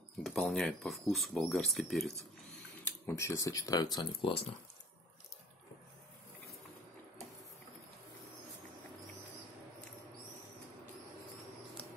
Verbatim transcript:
Дополняет по вкусу болгарский перец. Вообще сочетаются они классно.